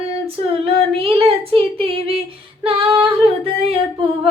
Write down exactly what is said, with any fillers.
అంచులో నిలచితివి నా హృదయపు